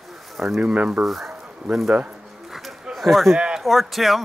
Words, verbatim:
our new member, Linda. Or, or Tim.